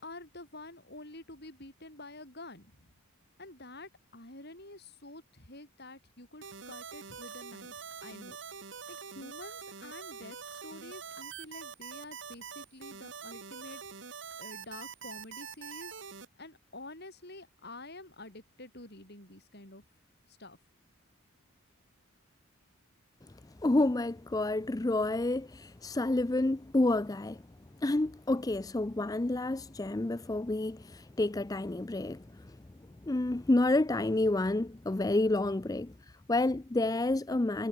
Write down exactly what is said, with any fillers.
are the one only to be beaten by a gun. And that irony is so thick that you could cut it with a knife. I know. Like humans and death stories, I feel like they are basically the ultimate uh, dark comedy series. And honestly, I am addicted to reading these kind of stuff. Oh my god, Roy Sullivan, poor guy. And okay, so one last gem before we take a tiny break. Mm, not a tiny one, a very long break. Well, there's a man